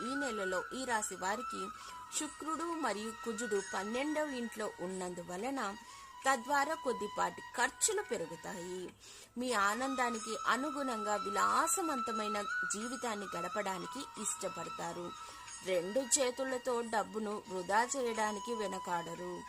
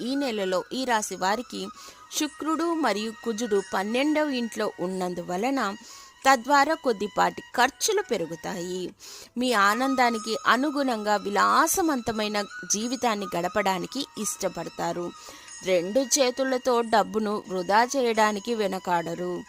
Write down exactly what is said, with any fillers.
ఈ నెలలో ఈ రాశి వారికి శుక్రుడు మరియు కుజుడు పన్నెండవ ఇంట్లో ఉన్నందువలన తద్వారా కొద్దిపాటి ఖర్చులు పెరుగుతాయి. మీ ఆనందానికి అనుగుణంగా విలాసవంతమైన జీవితాన్ని గడపడానికి ఇష్టపడతారు. రెండు చేతులతో డబ్బును వృధా చేయడానికి వెనకాడరు.